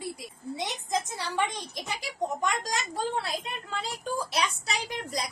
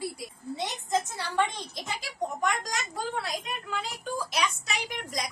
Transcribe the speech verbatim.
Next যাচ্ছে number eight. এটাকে proper black বলবো না, এটা মানে একটু অ্যাশ টাইপের ব্ল্যাক